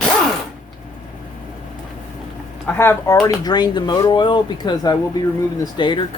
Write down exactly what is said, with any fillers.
I have already drained the motor oil because I will be removing the stator